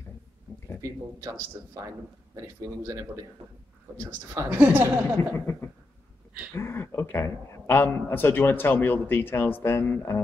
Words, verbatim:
Okay. People chance to find them, and if we lose anybody, we've got a chance to find them too. Okay. Um, and so do you want to tell me all the details then? Uh,